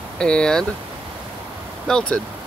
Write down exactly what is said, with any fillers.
and melted.